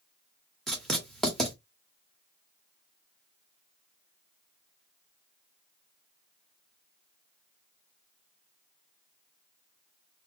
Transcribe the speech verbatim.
(no speech)